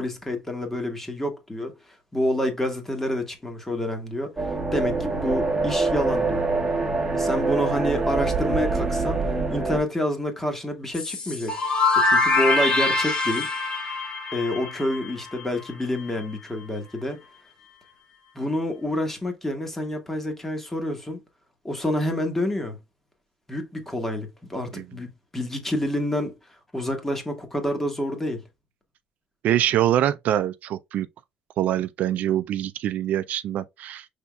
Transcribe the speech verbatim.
Polis kayıtlarında böyle bir şey yok diyor. Bu olay gazetelere de çıkmamış o dönem diyor. Demek ki bu iş yalan diyor. E sen bunu hani araştırmaya kalksan internete yazdığında karşına bir şey çıkmayacak. E çünkü bu olay gerçek değil. E, o köy işte belki bilinmeyen bir köy belki de. Bunu uğraşmak yerine sen yapay zekayı soruyorsun. O sana hemen dönüyor. Büyük bir kolaylık. Artık bilgi kirliliğinden uzaklaşmak o kadar da zor değil. Ve şey olarak da çok büyük kolaylık bence o bilgi kirliliği açısından.